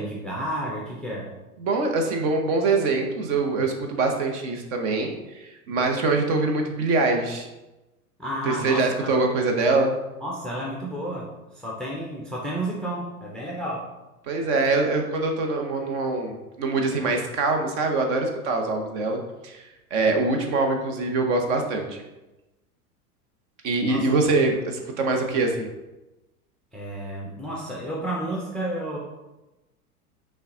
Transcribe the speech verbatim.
Lady Gaga, que que é? Bom, assim, bom- bons exemplos, eu, eu escuto bastante isso também, mas ultimamente eu tô ouvindo muito Billie Eilish. Não sei se Ah, você já nossa, escutou alguma coisa dela. nossa, ela é muito boa. Só tem, só tem musicão. É bem legal. Pois é, eu, eu- quando eu tô no, no, no mood assim mais calmo, sabe? Eu adoro escutar os álbuns dela. É, o último álbum, inclusive, eu gosto bastante. E, e, e Nossa, você escuta mais o que, assim? é, nossa, eu pra música, eu